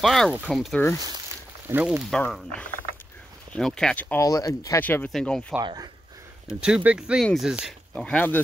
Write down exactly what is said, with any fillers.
fire will come through and it will burn. And it'll catch all that and catch everything on fire. And two big things is they'll have this